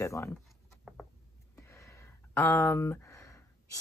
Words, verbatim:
Good one. Um,